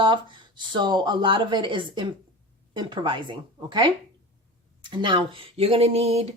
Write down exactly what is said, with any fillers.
stuff. So a lot of it is imp- improvising, okay? Now, you're going to need